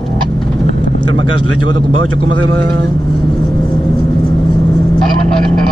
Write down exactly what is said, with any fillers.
Terima kasih, juga untuk ke bawah cukup masih.